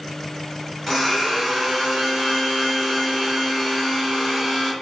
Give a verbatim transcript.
(no speech)